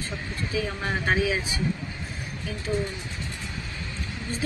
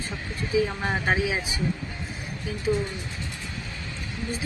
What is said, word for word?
সব কিছুতেই আমরা দাঁড়িয়ে আছি, কিন্তু বুঝতে